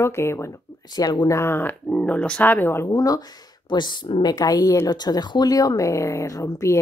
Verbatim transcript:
que, bueno, si alguna no lo sabe o alguno, pues me caí el ocho de julio, me rompí